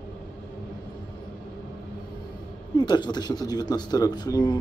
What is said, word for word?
Też dwa tysiące dziewiętnasty rok, czyli